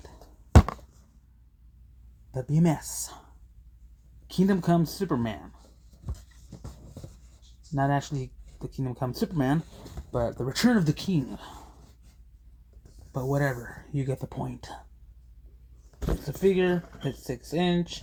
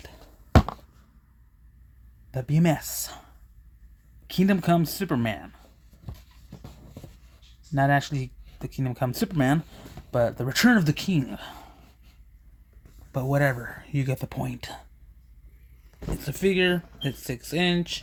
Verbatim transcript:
W M S. Kingdom Come Superman. Not actually the Kingdom Come Superman, but the Return of the King. But whatever, you get the point. It's a figure, it's six inch,